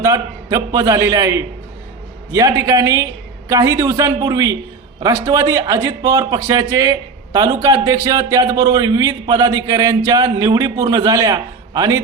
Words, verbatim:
ठप्प झालेले आहे। या ठिकाणी काही दिवसांपूर्वी राष्ट्रवादी अजित पवार पक्षाचे तालुका अध्यक्ष त्याचबरोबर विविध पदाधिकाऱ्यांच्या निवडी पूर्ण झाल्या आणि